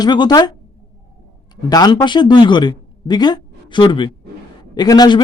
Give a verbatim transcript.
আসবে কোথায়? ডান পাশে দুই ঘরে দিকে সরবে, এখানে আসবে।